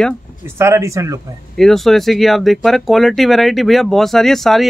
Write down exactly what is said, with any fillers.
सारा decent look है ये दोस्तों। जैसे कि आप देख पा रहे हैं क्वालिटी वैरायटी भैया बहुत सारी है, सारी